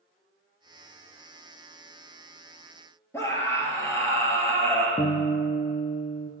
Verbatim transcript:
(no speech)